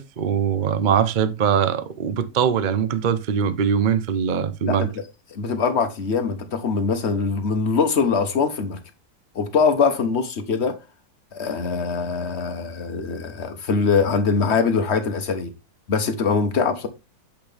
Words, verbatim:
وما اعرفش هيبقى، وبتطول يعني ممكن تقعد في اليوم باليومين في ال- في لا، المركب. انت بتبقى اربع ايام. انت بتاخد من مثلا من الاقصر لاسوان في المركب، وبتقف بقى في النص كده، آه، في ال- عند المعابد والحاجات الاثريه. بس بتبقى ممتعه بصراحه.